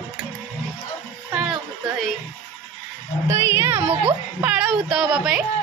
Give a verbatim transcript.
पाळ भूत हे तो ये आमको पाळ भूत हवा पाए